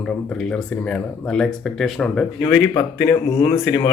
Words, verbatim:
Thriller സിനിമയാണ്. നല്ല expectation ഉണ്ട്. ജനുവരി പത്തിന് മൂന്ന് സിനിമകൾ